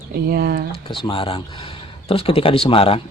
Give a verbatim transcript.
Iya. Ke Semarang. Terus ketika di Semarang